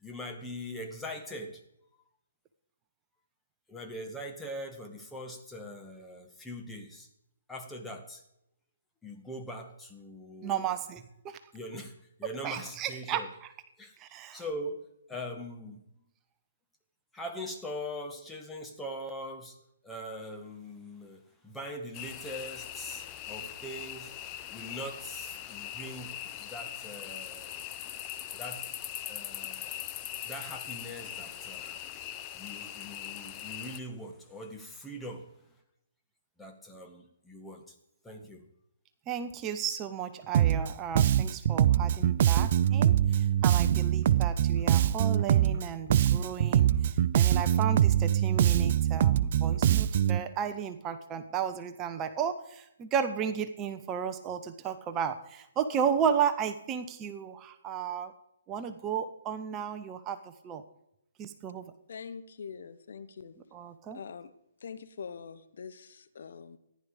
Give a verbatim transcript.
You might be excited. You might be excited for the first uh, few days. After that, you go back to normalcy. Your, your normal situation. So, um, having stuffs, chasing stuffs, um, buying the latest of things will not bring that uh, that uh, that happiness that uh, you, you you really want, or the freedom that um, you want. Thank you. Thank you so much, Ayo. Uh, thanks for adding that in. And I believe that we are all learning and growing. I mean, I found this thirteen minute um, voice note very highly impactful. That was the reason I'm like, oh, we've got to bring it in for us all to talk about. Okay, Owola, I think you uh, want to go on now. You have the floor. Please go over. Thank you, thank you. Welcome. Um, thank you for this um,